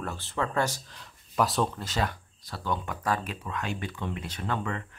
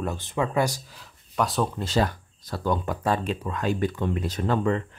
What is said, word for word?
ulang sword price pasok ni siya sa tuang pa target or high bit combination number